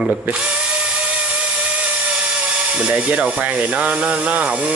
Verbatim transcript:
lực đi. Mình để chế độ khoan thì nó nó nó không